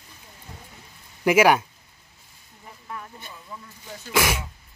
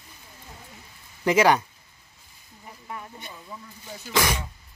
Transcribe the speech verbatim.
Này cái à?